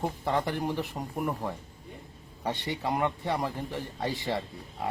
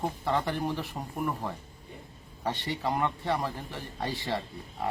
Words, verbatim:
খুব তাড়াতাড়ির মধ্যে সম্পূর্ণ হয়, আর সেই কামনার্থে আমার কিন্তু আজ আইসে আর কি।